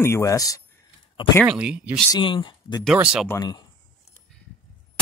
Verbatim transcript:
the U S, apparently you're seeing the Duracell bunny.